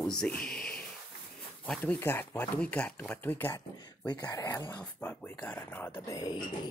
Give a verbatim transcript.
Cozy. What do we got? What do we got? What do we got? We got a love bug. We got another baby.